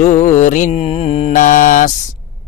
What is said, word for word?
Rinnas.